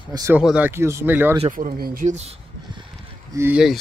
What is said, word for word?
Se eu rodar aqui, os melhores já foram vendidos. E é isso.